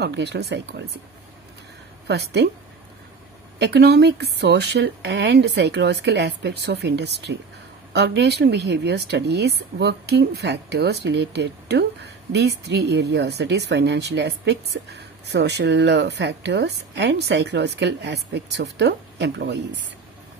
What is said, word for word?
organizational psychology. First thing, economic, social and psychological aspects of industry. Organizational behavior studies working factors related to these three areas, that is financial aspects, social uh, factors and psychological aspects of the employees.